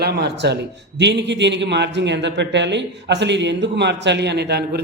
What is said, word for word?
ఎలా మార్చాలి, దీనికి దీనికి మార్జిన్ ఎంత పెట్టాలి, అసలు ఇది ఎందుకు మార్చాలి అనే దాని గురించి